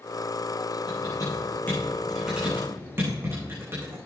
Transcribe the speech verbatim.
(no speech)